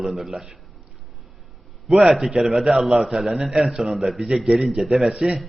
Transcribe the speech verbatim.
alınırlar. Bu ayet-i kerimede Allah-u Teala'nın en sonunda bize gelince demesi